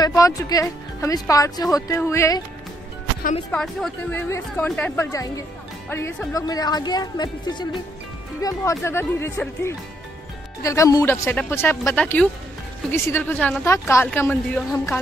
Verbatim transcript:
पहुंच चुके हैं। हम इस पार्क से होते हुए हम इस पार्क से होते हुए हुए इस्कॉन टेम्पल जाएंगे और ये सब लोग मेरे आगे हैं, मैं पीछे चल रही क्योंकि मैं बहुत ज्यादा धीरे चलती हूँ। शीतल का मूड अपसेट है। पूछा बता क्यों? क्योंकि शीतल को जाना था कालका मंदिर और हम